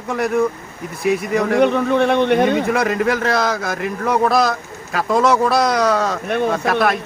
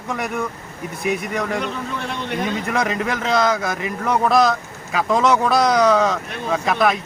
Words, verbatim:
లేదు ఇది చేసేది ఏం లేదు. ఇంచుమించులో రెండు వేల రెండులో కూడా గతంలో కూడా గత